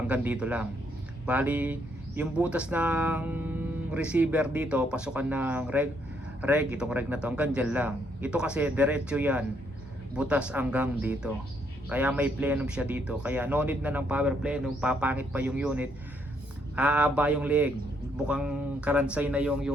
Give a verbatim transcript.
hanggang dito lang. Bali yung butas ng receiver dito, pasukan ng reg, reg itong reg na to hanggang dyan lang. Ito kasi diretso yan, butas hanggang dito, kaya may plenum siya dito. Kaya no need na ng power plenum, papangit pa yung unit, aaba yung leg, bukang karansay na yung